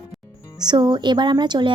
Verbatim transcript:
so এবার আমরা চলে